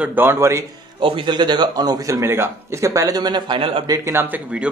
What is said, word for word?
तो don't worry, official की जगह अनऑफिशियल मिलेगा। इसके पहले जो मैंने फाइनल अपडेट के नाम से एक वीडियो